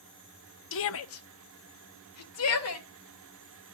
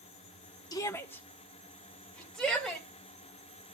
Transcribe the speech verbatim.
Damn it! Damn it!